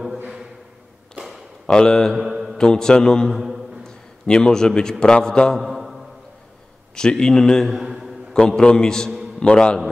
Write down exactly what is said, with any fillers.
ale tą ceną nie może być prawda czy inny kompromis moralny.